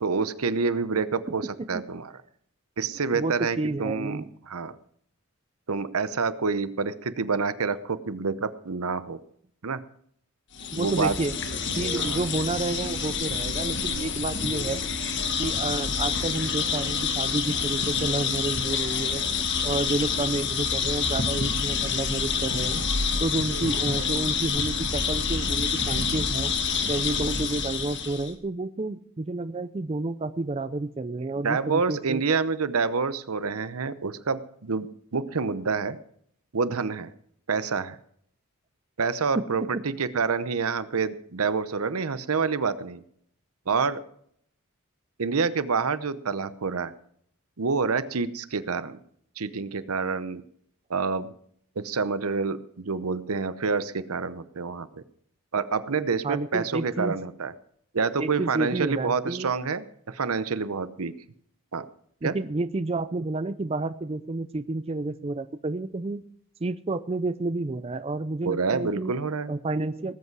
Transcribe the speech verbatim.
तो उसके लिए भी ब्रेकअप हो सकता है तुम्हारा। इससे वो बेहतर तो है कि चीज तुम, है ही। हाँ, तुम ऐसा कोई परिस्थिति बना के रखो कि ब्रेकअप ना हो, है ना। वो वो तो बात। देखिए कि जो होना रहेगा वो होके रहेगा, लेकिन एक बात ये है कि अ, आजकल हम देख पा रहे हैं कि शादी किस तरीके से लव मैरिज हो रही है, और जो लोग कम एज में कर रहे हैं, ज़्यादा एज में अगर लव मैरिज कर रहे हैं, तो जो उनकी अ, जो उनकी होने की कपल के होने की चांसेस है, या ये कहूँ कि जो डाइवोर्स हो रहे हैं, तो वो तो मुझे लग रहा है कि दोनों काफ़ी बराबर ही चल रहे हैं, और जिस तरीके डाइवोर्स, से। इंडिया में जो डाइवोर्स हो रहे हैं उसका जो मुख्य मुद्दा है वो धन है, पैसा है। पैसा और प्रॉपर्टी के कारण ही यहाँ पे डाइवोर्स हो रहा है, नहीं हंसने वाली बात नहीं। और इंडिया के बाहर जो तलाक हो रहा है वो हो रहा है चीट्स के कारण, चीटिंग के कारण, एक्स्ट्रा मटेरियल जो बोलते हैं अफेयर्स के कारण होते हैं वहाँ पे। और अपने देश हाँ, में लेकिन पैसों के एक कारण चीज होता है, या तो एक कोई चीज ये भी फाइनेंशियली होगा बहुत कि, स्ट्रांग है या फाइनेंशियली बहुत वीक है। हाँ, क्या। लेकिन ये चीज जो आपने बोला ना कि बाहर के देशों में चीटिंग की वजह से हो रहा है, तो कहीं ना कहीं चीट तो अपने देश में भी हो रहा है, और मुझे हो रहा लगता है है, बिल्कुल हो रहा है। फाइनेंशियल